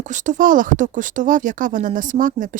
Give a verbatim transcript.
Куштувала, хто куштував, яка вона на смак, напишіть.